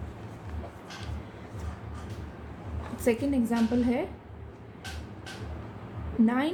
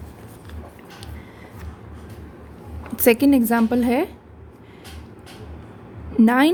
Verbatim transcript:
second example है nine